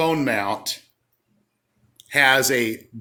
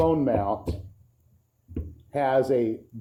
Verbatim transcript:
phone mount has a